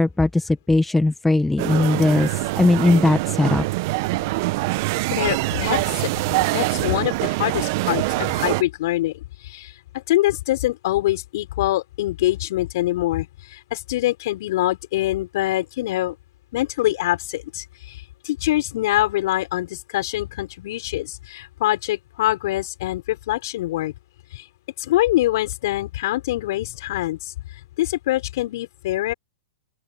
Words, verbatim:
participation freely in this, I mean, in that setup? Well, that's, that's one of the hardest parts of hybrid learning. Attendance doesn't always equal engagement anymore. A student can be logged in, but, you know, mentally absent. Teachers now rely on discussion contributions, project progress, and reflection work. It's more nuanced than counting raised hands. This approach can be fairer